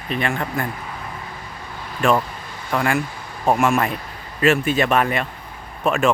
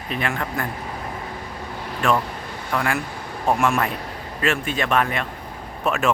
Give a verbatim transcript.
เห็นยังครับนั่นดอกตอนนั้นออกมาใหม่เริ่มที่จะบานแล้วเพราะดอก